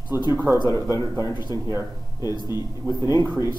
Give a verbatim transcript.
So the two curves that are, that are, that are interesting here is the with an increase